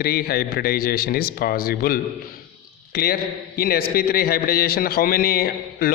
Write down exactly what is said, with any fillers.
three hybridization is possible. Clear? In s p three hybridization, how many